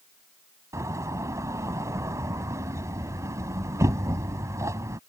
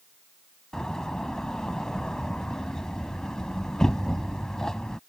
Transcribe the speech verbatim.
(no speech)